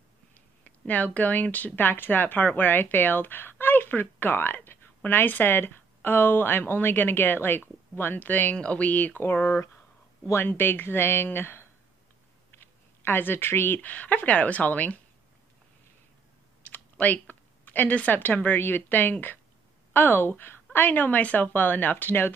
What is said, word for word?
Now, going to, back to that part where I failed, I forgot when I said, oh, I'm only going to get like one thing a week or one big thing as a treat. I forgot it was Halloween. Like, end of September, you would think, oh, I know myself well enough to know